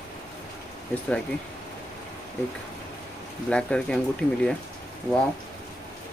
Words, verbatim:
इस तरह की एक ब्लैक कलर की अंगूठी मिली है। वाह,